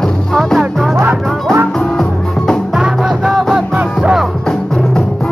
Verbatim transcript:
好点，多点，多点。